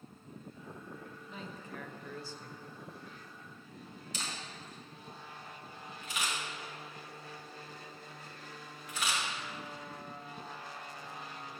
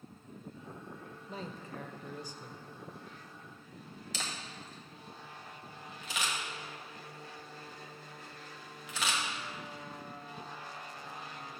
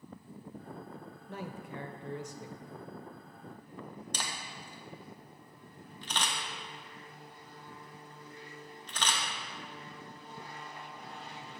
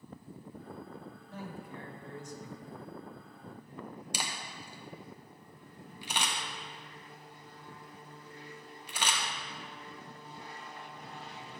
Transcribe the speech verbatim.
Ninth characteristic.